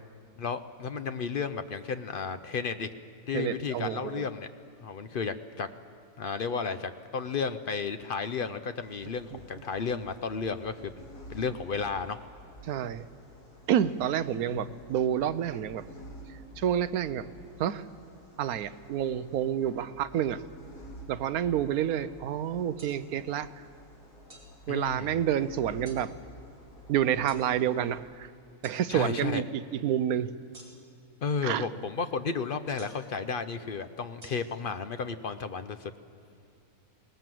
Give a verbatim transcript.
แล้วแล้วมันยังมีเรื่องแบบอย่างเช่นอ่าเทเน็ตอีกที่เทเน็ตวิธีการโอ้โหเล่าเรื่องเนี่ยอ๋อมันคือจากจากอ่าเรียกว่าอะไรจากต้นเรื่องไปท้ายเรื่องแล้วก็จะมีเรื่องของจากท้ายเรื่องมาต้นเรื่องก็คือเป็นเรื่องของเวลาเนาะใช่ตอนแรกผมยังแบบดูรอบแรกผมยังแบบช่วงแรกๆแบบฮะอะไรอ่ะงงงงอยู่พักหนึ่งอ่ะแต่พอนั่งดูไปเรื่อยๆอ๋อโอเคเก็ตละเวลาแม่งเดินสวนกันแบบอยู่ในไทม์ไลน์เดียวกันอ่ะแต่แค่สวนกันอีกอีกอีกมุมนึงเออผมผมว่าคนที่ดูรอบแรกแล้วเข้าใจได้นี่คือต้องเทพมากๆแล้วไม่ก็มีพรสวรรค์สุด